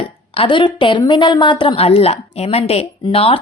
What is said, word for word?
അതൊരു ടെർമിനൽ മാത്രം അല്ല. യമന്റെ നോർത്ത്